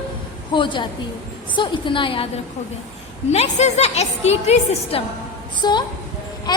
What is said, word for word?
हो जाती है। सो so, इतना याद रखोगे। Next is the excretory system. So